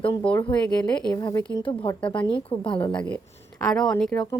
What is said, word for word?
একদম বোর হয়ে গেলে এভাবে কিন্তু ভর্তা বানিয়ে খুব ভালো লাগে। আরও অনেক রকম